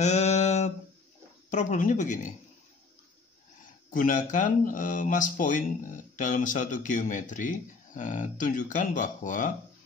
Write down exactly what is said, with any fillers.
Eh, problemnya begini. Gunakan eh, mass point dalam suatu geometri, eh, tunjukkan bahwa